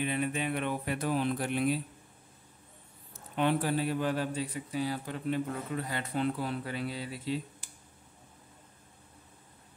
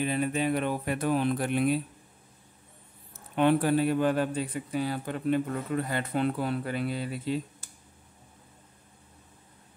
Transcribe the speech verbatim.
रहने दें, अगर ऑफ है तो ऑन कर लेंगे। ऑन करने के बाद आप देख सकते हैं यहाँ पर अपने ब्लूटूथ हेडफोन को ऑन करेंगे। ये देखिए